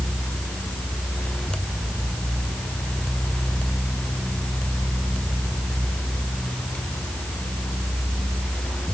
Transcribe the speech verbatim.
(no speech)